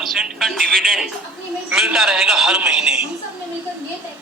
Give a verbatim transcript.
Percent का dividend मिलता रहेगा हर महीने।